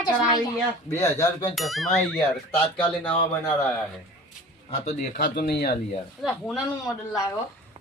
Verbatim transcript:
બે હજાર રૂપિયા ચશ્મા યાર તાત્કાલિક નવા બનાવ્યા है। हाँ तो देखा तो नहीं यार यार होना नु मॉडल लायो